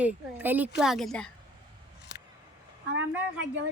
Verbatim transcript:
पहले একটু আগে যা আর আমরা খাই যাবে